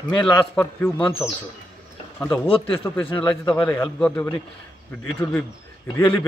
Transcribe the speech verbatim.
may last for few months also. And the whole testo patient like the help got the very, it will be really